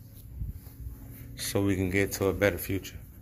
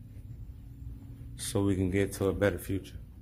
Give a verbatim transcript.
so we can get to a better future.